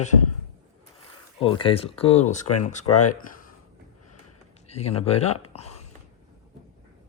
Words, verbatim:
All the keys look good, all the screen looks great. Is he going to boot up?